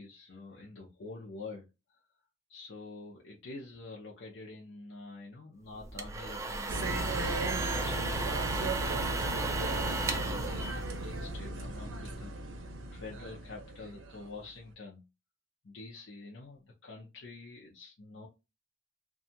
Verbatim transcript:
is uh, in the whole world. So it is uh, located in uh, you know North America, which is the United States, along with the federal capital, the Washington D C. You know, the country is known